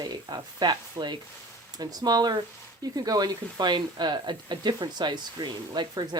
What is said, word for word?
a, a fat flake. And smaller, you can go and you can find a, a, a different size screen. Like, for example,